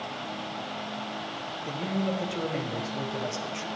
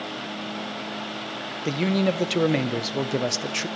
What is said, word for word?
The union of the two remainders will give us the truth.